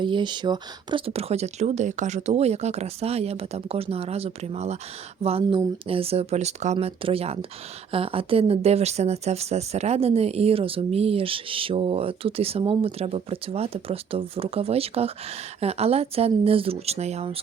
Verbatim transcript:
Є, що просто приходять люди і кажуть, о, яка краса, я би там кожного разу приймала ванну з пелюстками троянд. А ти дивишся на це все зсередини і розумієш, що тут і самому треба працювати просто в рукавичках, але це незручно, я вам скажу.